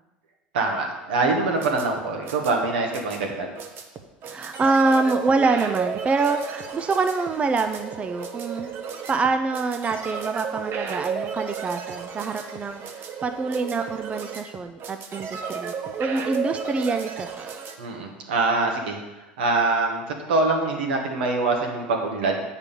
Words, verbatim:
Tama. Ah, yun naman ang pananaw ko. Ikaw ba, may nais ka bang idagdag? Um, wala naman. Pero gusto ko namang malaman sa'yo kung paano natin mapapangalagaan yung kalikasan sa harap ng patuloy na urbanisasyon at industri in- industrialisasyon. Mm. Ah, sige. Um, sa totoo lang, hindi natin maiiwasan yung pag-unlad.